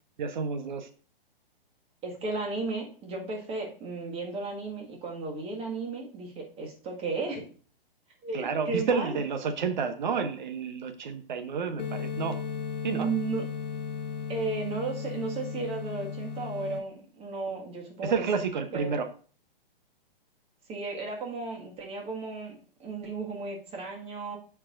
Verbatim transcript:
Ya somos dos. Es que el anime, yo empecé mm, viendo el anime y cuando vi el anime dije, ¿esto qué es? Claro, ¡Qué viste el de mal! los ochentas, ¿no? El, el ochenta y nueve me parece. No, sí, ¿no? No, eh, no lo sé, no sé si era de los ochenta o era un, no, yo Es supongo el que clásico, sí, el pero primero. sí, era como, tenía como un, un dibujo muy extraño,